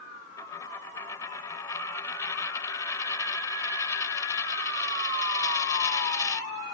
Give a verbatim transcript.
(no speech)